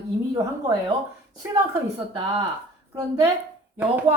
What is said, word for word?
임의로 한 거예요. 칠만큼 있었다. 그런데 여과